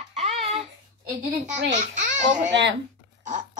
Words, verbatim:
It didn't break. Both of them.